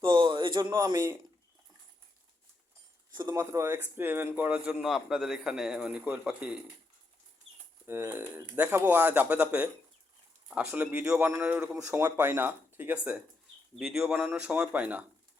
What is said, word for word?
তো এই জন্য আমি শুধুমাত্র এক্সপেরিমেন্ট করার জন্য আপনাদের এখানে মানে কোয়েল পাখি দেখাবো ধাপে ধাপে। আসলে ভিডিও বানানোর এরকম সময় পাই না, ঠিক আছে, ভিডিও বানানোর সময় পাই না।